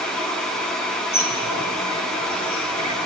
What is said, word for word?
(no speech)